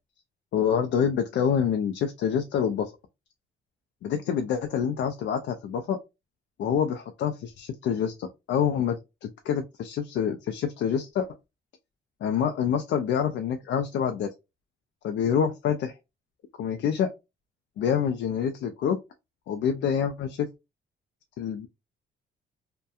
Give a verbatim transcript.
هو هارد ويب بتكون من شيفت ريجستر وبفر. بتكتب الداتا اللي انت عاوز تبعتها في البفر، وهو بيحطها في الشيفت ريجستر. اول ما تتكتب في الشيفت في الشيفت ريجستر، الماستر بيعرف انك عاوز تبعت داتا، فبيروح فاتح الكوميونيكيشن، بيعمل جنريت للكلوك، وبيبدأ يعمل شيفت